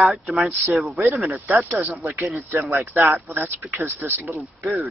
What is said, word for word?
You might say, well, wait a minute, that doesn't look anything like that. Well, that's because this little dude